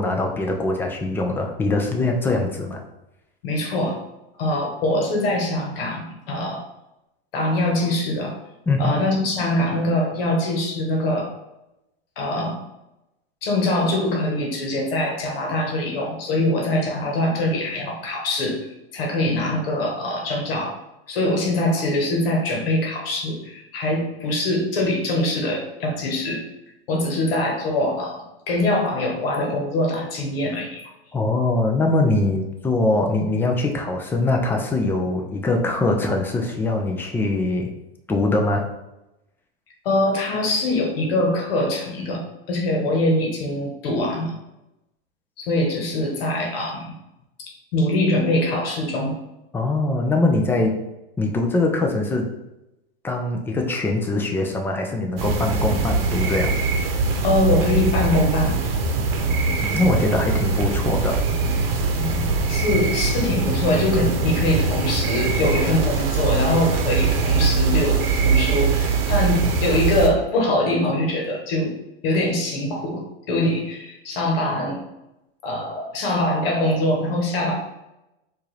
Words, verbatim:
拿到别的国家去用的。你的是这样这样子吗？没错，呃，我是在香港呃当药剂师的，呃，嗯但是香港那个药剂师那个呃证照就不可以直接在加拿大这里用，所以我在加拿大这里还要考试才可以拿那个呃证照，所以我现在其实是在准备考试，还不是这里正式的药剂师，我只是在做呃跟药房有关的工作拿经验而已。哦，那么你做你你要去考试，那它是有一个课程是需要你去读的吗？呃，它是有一个课程的，而且我也已经读完了，所以只是在啊、努力准备考试中。哦，那么你在你读这个课程是当一个全职学生吗？还是你能够半工半读这样？呃，我可以半工半。那我觉得还挺不错的。是是挺不错的，就跟你可以同时有一份工作，然后可以同时就读书。但有一个不好的地方，我就觉得就有点辛苦，就你上班呃上班要工作，然后下班